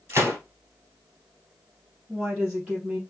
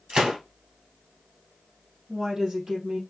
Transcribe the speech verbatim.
Why does it give me